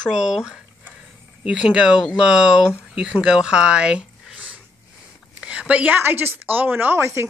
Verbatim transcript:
control. You can go low, you can go high. But yeah, I just, all in all, I think